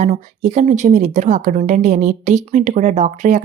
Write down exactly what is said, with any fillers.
ఇక నుంచి మీరిద్దరూ అక్కడ ఉండండి అని ట్రీట్మెంట్ కూడా డాక్టరే